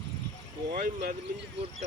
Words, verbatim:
போய் மது மிஞ்சி போட்டு